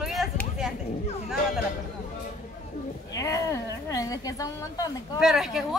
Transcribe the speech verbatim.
Es suficiente. Si no, no te la perdono. Es que son un montón de cosas. Pero es que